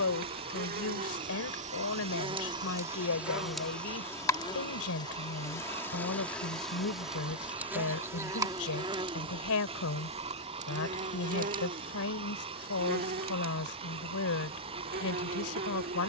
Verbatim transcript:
both for use and ornament, my dear young lady and gentlemen. All of these visitors wear a budget and a hair comb, but he has the finest false collars in the world, and it is about one